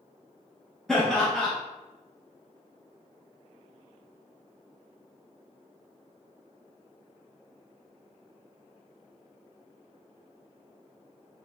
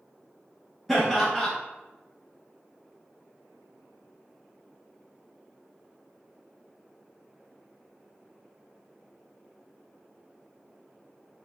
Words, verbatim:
(no speech)